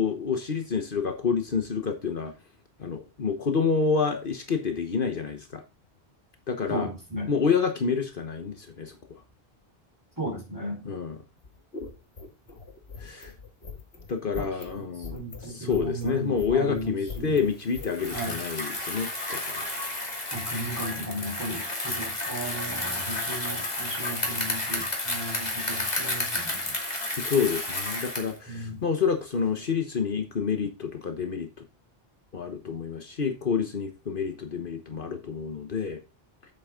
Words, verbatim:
を私立にするか公立にするかっていうのはあのもう子供は意思決定できないじゃないですか。だから、ね、もう親が決めるしかないんですよね、そこは。そうですね。うん。だから、うん、そうですね。もう親が決めて導いてあげるしかないですよね。そうですね。だから、まあ、おそらくその私立に行くメリットとかデメリットもあると思いますし、公立に行くメリットデメリットもあると思うので、